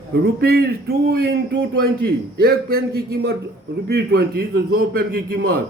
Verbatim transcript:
rupees two into twenty, एक pen की कीमत रुपीज ट्वेंटी, तो दो पेन की कीमत